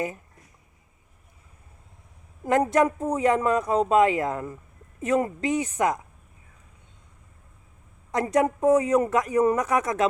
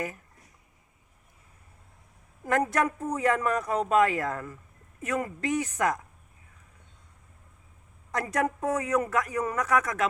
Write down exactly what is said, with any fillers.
nandyan po yan mga kaubayan, yung bisa. Andyan po yung, yung nakakagamot.